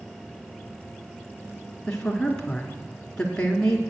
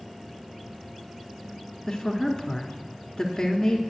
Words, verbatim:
But for her part, the fair maiden